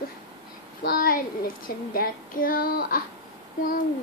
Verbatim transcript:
Fly, little that girl. I want